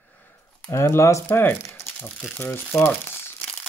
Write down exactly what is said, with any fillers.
And last pack of the first box.